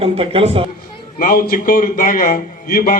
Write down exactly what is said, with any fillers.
ಅಂತ ಕೆಲಸ ನಾವು ಚಿಕ್ಕವರಿದ್ದಾಗ ಈ ಭಾಗ